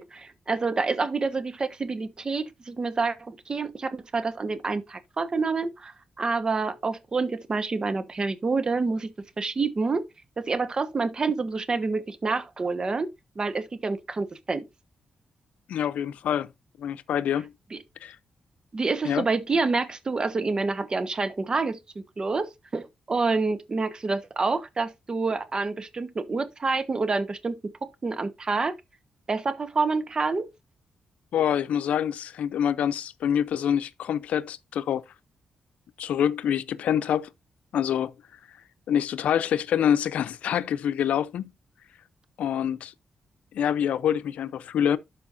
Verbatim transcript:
Also da ist auch wieder so die Flexibilität, dass ich mir sage, okay, ich habe mir zwar das an dem einen Tag vorgenommen, aber aufgrund jetzt zum Beispiel meiner Periode muss ich das verschieben, dass ich aber trotzdem mein Pensum so schnell wie möglich nachhole, weil es geht ja um die Konsistenz. Ja, auf jeden Fall. Da bin ich bei dir. Wie, wie ist es so Ja. bei dir? Merkst du, also ihr Männer habt ja anscheinend einen Tageszyklus und merkst du das auch, dass du an bestimmten Uhrzeiten oder an bestimmten Punkten am Tag besser performen kannst? Boah, ich muss sagen, das hängt immer ganz bei mir persönlich komplett darauf zurück, wie ich gepennt habe. Also, wenn ich total schlecht penne, dann ist der ganze Tag gefühlt gelaufen. Und ja, wie erholt ich mich einfach fühle.